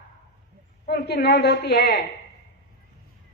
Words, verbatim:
उनकी नोंद होती है।